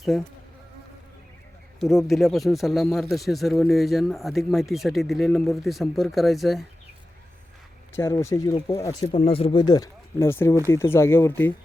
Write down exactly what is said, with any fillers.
रोप दिल्यापासून सल्ला मार्गदर्शन सर्व नियोजन. अधिक माहितीसाठी दिलेल्या नंबरवरती संपर्क करायचा आहे. चार वर्षाची रोपं आठशे पन्नास रुपये दर नर्सरीवरती इथं जागेवरती